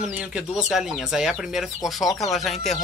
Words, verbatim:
Um ninho que duas galinhas. Aí a primeira ficou choca, ela já enterrou